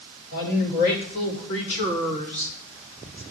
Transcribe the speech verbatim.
Ungrateful creatures.